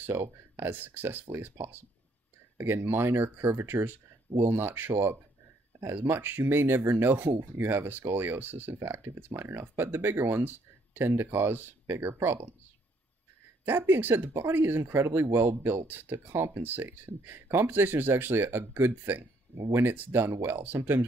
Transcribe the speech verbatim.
so as successfully as possible. Again, minor curvatures will not show up as much. You may never know you have a scoliosis, in fact, if it's minor enough, but the bigger ones tend to cause bigger problems. That being said, the body is incredibly well built to compensate. And compensation is actually a good thing when it's done well. Sometimes